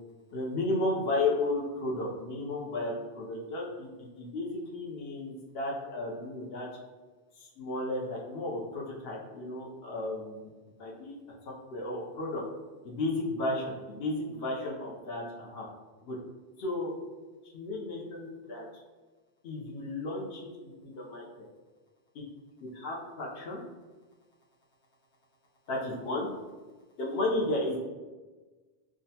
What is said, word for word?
The minimum viable product, minimum viable product, just it, it it basically means that uh, you know that smallest, like more of a prototype, you know, um, might be a software or a product, the basic version, the basic version of that uh, good. So she made mention that if you launch it into the market, it will have traction. That is one. The money there is